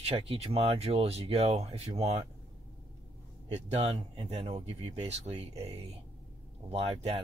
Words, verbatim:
check each module as you go if you want. Hit done, and then it will give you basically a live data